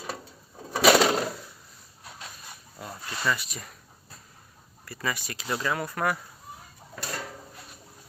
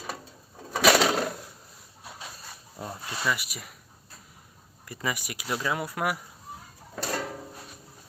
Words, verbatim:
O, piętnaście kilogramów ma.